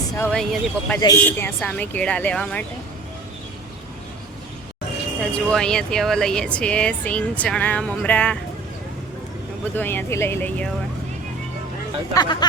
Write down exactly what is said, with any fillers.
હવે અહીંયાથી પપ્પા જાય છે ત્યાં સામે કેળા લેવા માટે. તો જુઓ અહીંયાથી હવે લઈએ છીએ સિંગ, ચણા, મમરા બધું અહીંયાથી લઈ લઈએ હવે.